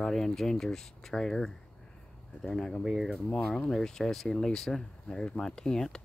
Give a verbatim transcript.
Brought in Ginger's trailer, but they're not going to be here till tomorrow. There's Jesse and Lisa. There's my tent.